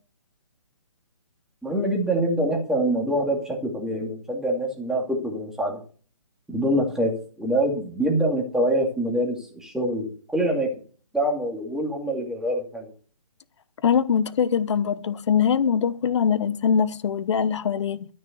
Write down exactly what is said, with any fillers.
مهم جدا نبدأ نحكي عن الموضوع ده بشكل طبيعي ونشجع الناس إنها تطلب المساعدة بدون ما تخاف، وده بيبدأ من التوعية في المدارس، الشغل، كل الأماكن. الدعم والقبول هما اللي بيغيروا الحاجة. كلامك منطقي جدا برضو. في النهاية الموضوع كله عن الإنسان نفسه والبيئة اللي حواليه.